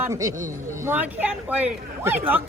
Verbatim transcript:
หมอแค้นไปไม่หลอก